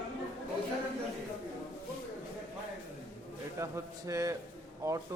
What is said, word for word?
এটা হচ্ছে অটো